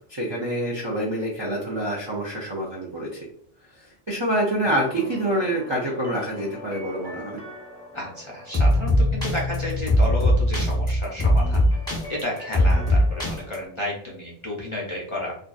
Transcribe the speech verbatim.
সেখানে সবাই মিলে খেলাধুলা আর সমস্যার সমাধান করেছি। এসব আয়োজনে আর কি, কি ধরনের কার্যক্রম রাখা যেতে পারে বলে মনে হয়? আচ্ছা, সাধারণত কিন্তু দেখা যায় যে দলগত যে সমস্যার সমাধান, এটা খেলা, তারপরে মনে করেন দায়িত্ব নিয়ে একটু অভিনয়টাই করা